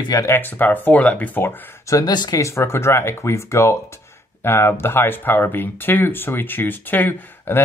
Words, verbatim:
if you had x to the power of four, that'd be four. So in this case, for a quadratic, we've got uh, the highest power being two, so we choose two. And then